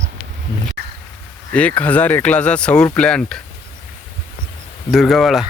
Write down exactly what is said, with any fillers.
एक हजार एकलाचा सौर प्लॅन्ट दुर्गावाडा.